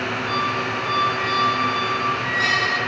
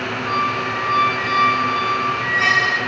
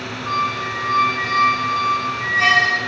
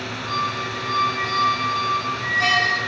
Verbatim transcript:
(no speech)